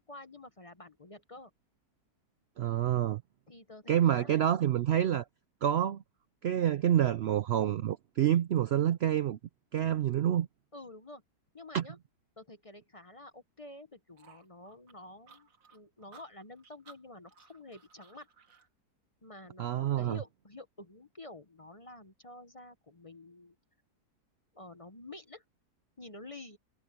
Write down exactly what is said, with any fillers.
qua nhưng mà phải là bản của Nhật cơ. Ờ, Thì tớ thấy cái mà cái đó thì mình thấy là có cái cái nền màu hồng, màu tím với màu xanh lá cây, màu cam gì nữa đúng không? ừ đúng rồi. Nhưng mà nhá, tớ thấy cái đấy khá là ok ấy, vì kiểu nó nó nó nó gọi là nâng tông thôi nhưng mà nó không hề bị trắng mặt, mà nó cái À, hiệu hiệu ứng kiểu nó làm cho da của mình ờ nó mịn á, nhìn nó lì.